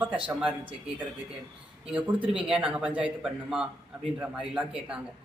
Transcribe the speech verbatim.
ரொம்ப கஷ்டமாக இருந்துச்சு கேட்குறதுக்கு. நீங்கள் கொடுத்துருவீங்க, நாங்கள் பஞ்சாயத்து பண்ணணுமா அப்படின்ற மாதிரிலாம் கேட்டாங்க.